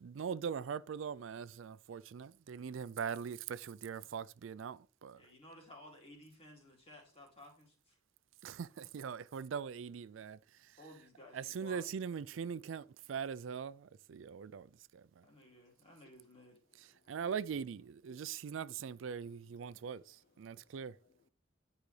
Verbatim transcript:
No Dylan Harper though, man. That's unfortunate. They need him badly, especially with De'Aaron Fox being out. But yeah, you notice how all the A D fans in the chat stopped talking? Yo, we're done with A D, man. As soon as I seen him in training camp, fat as hell, I said, yo, we're done with this guy, man. I know you. I know he's mid. And I like A D. It's just he's not the same player he, he once was, and that's clear.